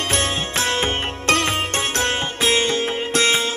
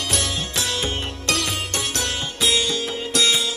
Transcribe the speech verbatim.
(no speech)